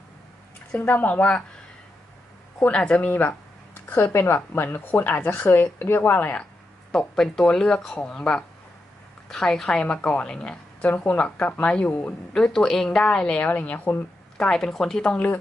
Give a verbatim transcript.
ซึ่งต้องมองว่าคุณอาจจะมีแบบเคยเป็นแบบเหมือนคุณอาจจะเคยเรียกว่าอะไรอะตกเป็นตัวเลือกของแบบใครๆมาก่อนอะไรเงี้ยจนคุณแบบกลับมาอยู่ด้วยตัวเองได้แล้วอะไรเงี้ยคุณกลายเป็นคนที่ต้องเลือก